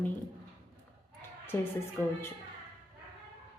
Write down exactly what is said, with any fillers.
చేసేసుకోవచ్చు.